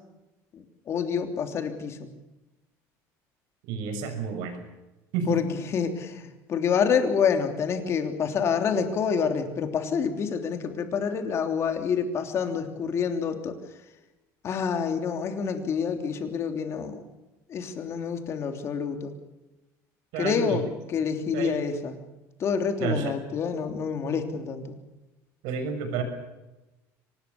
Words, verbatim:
odio pasar el piso. Y esa es muy buena. Porque, porque barrer, bueno, tenés que pasar, agarrar la escoba y barrer, pero pasar el piso tenés que preparar el agua, ir pasando, escurriendo todo. Ay, no, es una actividad que yo creo que no, eso no me gusta en lo absoluto. Claro, Creo y, que elegiría pero, esa. Todo el resto de claro, las ya, actividades no, no me molestan tanto. por ejemplo, para,